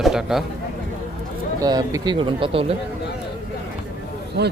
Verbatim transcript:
টাকা। এটা বিক্রি করবেন কত হলে?